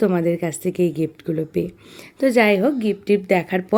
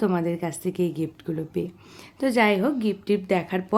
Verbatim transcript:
তোমাদের কাছ থেকে এই গিফটগুলো পেয়ে। তো যাই হোক, গিফট টিফট দেখার পর